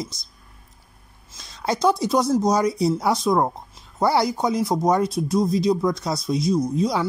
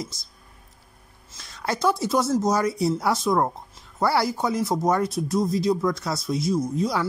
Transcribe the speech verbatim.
things. I thought it wasn't Buhari in Aso Rock. Why are you calling for Buhari to do video broadcasts for you? You are